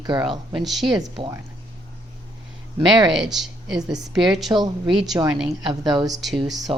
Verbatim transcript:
girl when she is born. Marriage is the spiritual rejoining of those two souls.